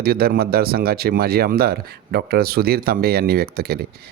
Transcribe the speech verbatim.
पदवीधर मतदारसंघाचे माजी आमदार डॉक्टर सुधीर तांबे यांनी व्यक्त केले।